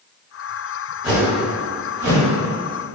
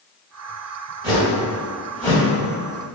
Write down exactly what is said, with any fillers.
(no speech)